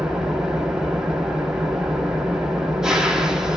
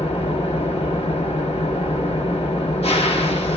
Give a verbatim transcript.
(no speech)